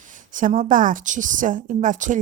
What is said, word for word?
Siamo a Barcis, in Valcellina.